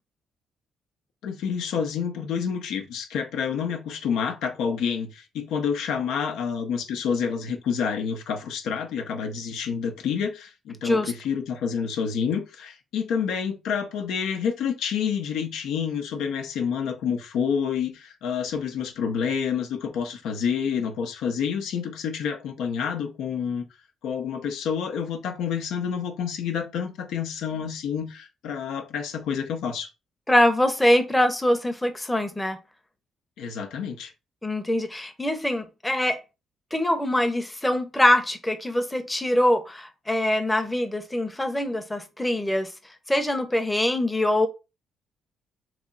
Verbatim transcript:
Prefiro ir sozinho por dois motivos, que é pra eu não me acostumar a estar com alguém e quando eu chamar algumas pessoas e elas recusarem, eu ficar frustrado e acabar desistindo da trilha, então eu Justo. prefiro estar fazendo sozinho. E também pra poder refletir direitinho sobre a minha semana como foi, hã, sobre os meus problemas, do que eu posso fazer, não posso fazer, e eu sinto que se eu estiver acompanhado com com alguma pessoa, eu vou estar conversando e não vou conseguir dar tanta atenção, assim, pra pra essa coisa que eu faço. Pra você e para as suas reflexões, né. Exatamente. Entendi. E assim, eh, tem alguma lição prática que você tirou, eh, na vida, assim, fazendo essas trilhas? Seja no perrengue ou